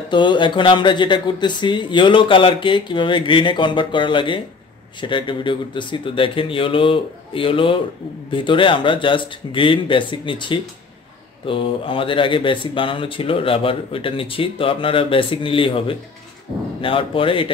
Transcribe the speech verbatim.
তো এখন আমরা যেটা করতেছি ইয়েলো কালারকে কিভাবে গ্রিনে কনভার্ট করা লাগে সেটা একটা ভিডিও করতেছি। তো দেখেন ইয়েলো ইয়েলো ভিতরে আমরা জাস্ট গ্রিন বেসিক নিচ্ছি। তো আমাদের আগে বেসিক বানানো ছিল রাবার, ওইটা নিচ্ছি। তো আপনারা বেসিক নিলেই হবে। নেওয়ার পরে এটা